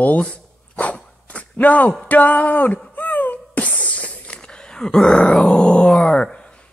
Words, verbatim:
Balls. No, don't! Roar!